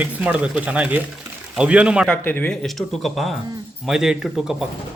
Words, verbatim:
Mix ಮಾಡಬೇಕು ಚೆನ್ನಾಗಿ. ಅವ್ಯನೂ ಮಾಡಾಕ್ತಾಯಿದ್ವಿ. ಎಷ್ಟು ಟೂ ಕಪ್ಪಾ ಮೈದಾ ಹಿಟ್ಟು ಟೂ ಕಪ್ ಹಾಕ್ಬೇಕು.